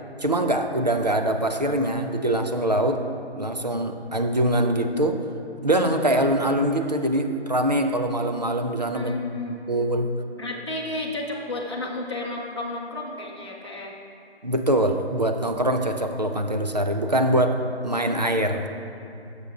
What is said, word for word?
cuma nggak udah nggak ada pasirnya, jadi langsung laut, langsung anjungan gitu, udah langsung kayak alun-alun gitu, jadi rame kalau malam-malam di sana berkumpul. Berarti ini cocok buat anak muda yang nongkrong-nongkrong kayaknya ya kayak. Betul, buat nongkrong cocok kalau Pantai Losari, bukan buat main air.